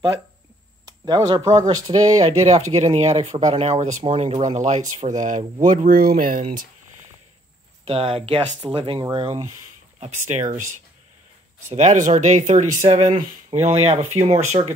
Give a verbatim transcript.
But that was our progress today. I did have to get in the attic for about an hour this morning to run the lights for the wood room and the guest living room upstairs. So that is our day thirty-seven. We only have a few more circuits